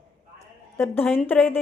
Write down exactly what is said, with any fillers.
तर धनत्रयोदशी